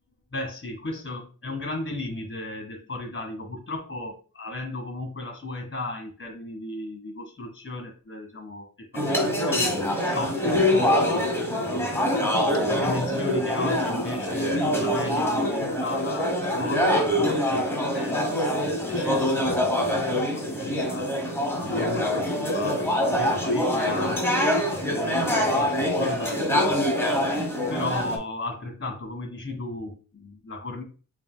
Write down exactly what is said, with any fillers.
Beh sì, questo è un grande limite del foro italico. Purtroppo, avendo comunque la sua età in termini di, di costruzione, eh, diciamo, e fabbricazione, offre condizioni che oggi invece però altrettanto, come dici tu, la, cor-